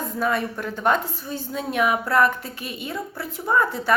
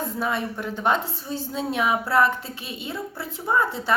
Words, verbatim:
знаю, передавати свої знання, практики і працювати, так?